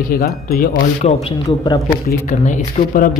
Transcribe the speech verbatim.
देखिएगा तो ये ऑल के ऑप्शन के ऊपर आपको क्लिक करना है। इसके ऊपर आप